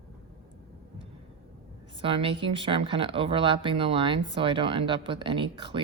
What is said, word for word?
So I'm making sure I'm kind of overlapping the lines so I don't end up with any clear